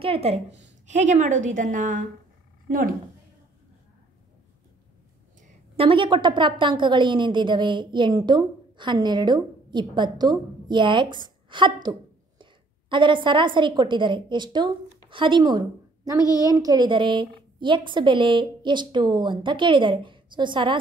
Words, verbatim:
ಕೇಳ್ತಾರೆ. ಹೇಗೆ ಮಾಡೋದು ಇದನ್ನು ನೋಡಿ. ನಮಗೆ ಕೊಟ್ಟ ಪ್ರಾಪ್ತಾಂಕಗಳು ಏನೆಂದಿದ್ದಾವೆ? ಎಂಟು, ಹನ್ನೆರಡು, ಇಪ್ಪತ್ತು, ಎಕ್ಸ್ ಹತ್ತು. ಅದರ ಸರಾಸರಿ ಕೊಟ್ಟಿದ್ದಾರೆ ಎಷ್ಟು? ಹದಿಮೂರು. ನಮಗೆ ಏನು ಕೇಳಿದ್ದಾರೆ? ಎಕ್ಸ್ ಬೆಲೆ ಎಷ್ಟು ಅಂತ ಕೇಳಿದ್ದಾರೆ. ಸೊ ಸರಾಸರಿ